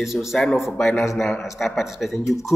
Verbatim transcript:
So sign up for Binance now and start participating. You could